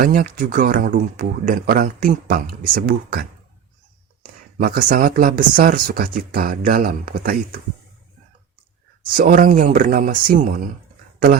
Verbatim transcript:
banyak juga orang lumpuh dan orang timpang disembuhkan. Maka sangatlah besar sukacita dalam kota itu. Seorang yang bernama Simon telah